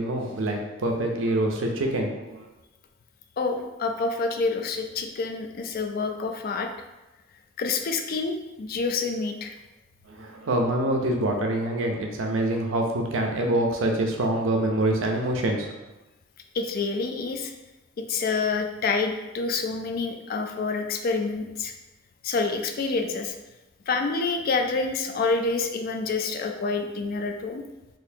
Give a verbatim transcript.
you know, like perfectly roasted chicken. Oh, a perfectly roasted chicken is a work of art. Crispy skin, juicy meat. Oh, my mouth is watering again. It's amazing how food can evoke such a stronger memories and emotions. It really is. It's uh, tied to so many of our experiments. Sorry, experiences. Family gatherings, holidays, even just a quiet dinner at home.